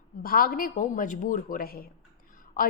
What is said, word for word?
भागने को मजबूर हो रहे हैं। और